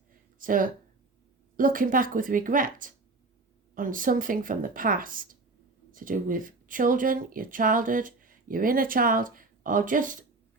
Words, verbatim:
So looking back with regret on something from the past to do with children, your childhood, your inner child, or just